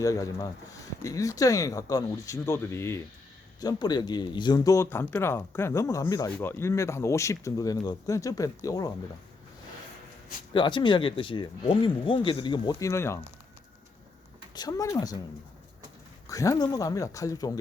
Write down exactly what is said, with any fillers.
이야기하지만 일정에 가까운 우리 진도들이 점프력이 이 정도 담벼락 그냥 넘어갑니다. 이거 일 미터 한 오십 정도 되는 거 그냥 점프에 뛰어 올라갑니다. 아침에 이야기했듯이 몸이 무거운 개들 이거 못 뛰느냐? 천만이 말씀입니다. 그냥 넘어갑니다. 탄력 좋은 게.